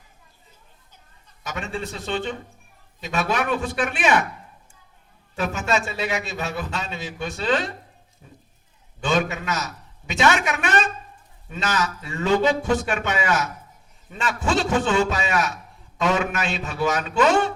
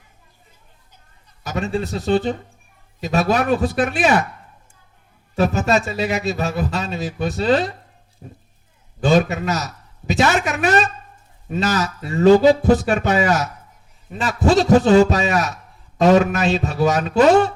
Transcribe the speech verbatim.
अपने दिल से सोचो कि भगवान को खुश कर लिया तो पता चलेगा कि भगवान भी खुश। गौर करना, विचार करना, ना लोगों को खुश कर पाया, ना खुद खुश हो पाया और ना ही भगवान को